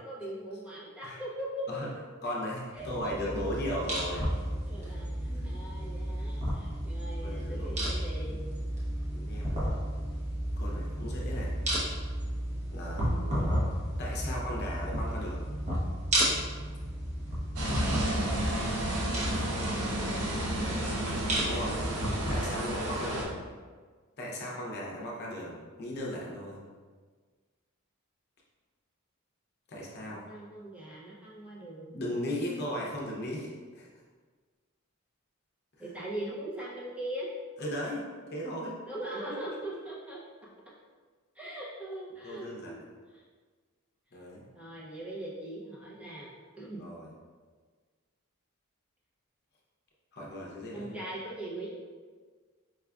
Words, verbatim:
có bị vụ mãn đó. Con, con này câu này được bố nhiều rồi. Con này cũng dễ này, là tại sao con gà lại băng ra được? Tại sao con gà lại bóc ra được? Nghĩ đơn giản thôi. Tại sao? Con gà nó băng qua đường. Đừng nghĩ, câu này không được nghĩ. Thì tại vì nó muốn sang bên kia. Ừ đấy, thế thôi. Đúng không? Câu đơn giản. Đấy. Rồi, vậy bây giờ chị hỏi nè. Rồi. Hỏi câu là gì? Con trai có gì quý?